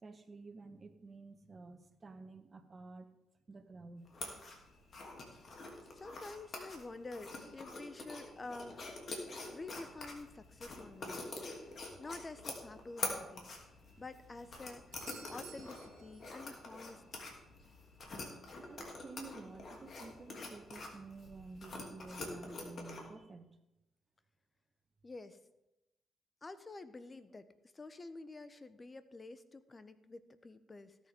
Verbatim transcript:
especially when it means uh, standing apart from the crowd. Sometimes I wonder if we should uh, redefine success online, not as the popularity, but as a authenticity and honesty. It would change a lot because people focus more on being real than being perfect. Yes, also I believe that social media should be a place to connect with the peoples